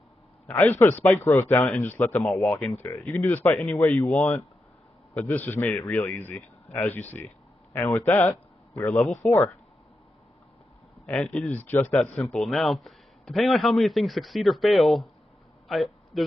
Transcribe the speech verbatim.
Now, I just put a spike growth down and just let them all walk into it. You can do this fight any way you want, but this just made it real easy, as you see. And with that, we are level four. And it is just that simple. Now, depending on how many things succeed or fail, I, there's